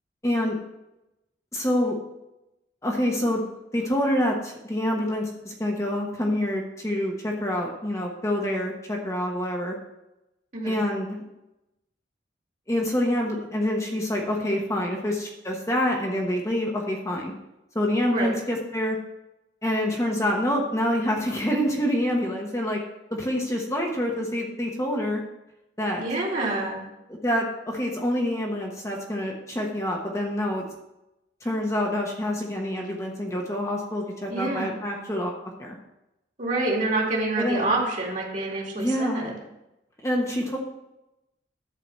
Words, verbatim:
And so, okay, so they told her that the ambulance is gonna go come here to check her out, you know, go there, check her out, whatever. Mhm. And and so the ambul and then she's like, "Okay, fine." If it's just that and then they leave, okay, fine. So the Right. ambulance gets there, and it turns out, nope, now you have to get into the ambulance. And like the police just liked her because they, they told her that that okay, it's only the ambulance that's gonna check you out. But then no, it turns out no, she has to get in the ambulance and go to a hospital to check out by an Yeah. actual doctor. Right, and they're not giving her And the then option like they initially yeah, said. and she told